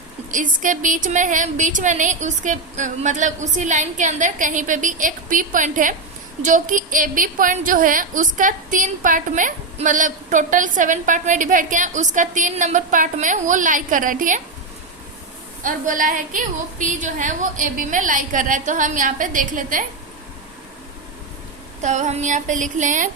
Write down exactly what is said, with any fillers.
इसके बीच में है, बीच में नहीं, उसके मतलब उसी लाइन के अंदर कहीं पे भी एक पी पॉइंट है, जो कि ए बी पॉइंट जो है उसका तीन पार्ट में, मतलब टोटल सेवन पार्ट में डिवाइड किया, उसका तीन नंबर पार्ट में वो लाई कर रहा है, ठीक है। और बोला है कि वो पी जो है वो ए बी में लाई कर रहा है। तो हम यहाँ पे देख लेते हैं। तो हम यहाँ पे लिख ले हैं